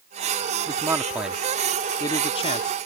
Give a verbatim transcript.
It's monoplane. It is a chance.